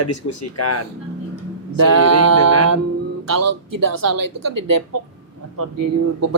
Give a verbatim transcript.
diskusikan dan seiring dengan kalau tidak salah itu kan di Depok atau di beberapa